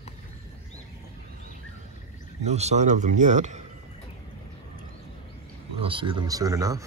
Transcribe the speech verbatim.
No sign of them yet. We'll see them soon enough.